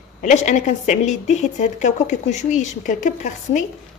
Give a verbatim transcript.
علاش انا كنستعمل يدي؟ حيت هذا الكاوكاو كيكون شويه مكركب، خصني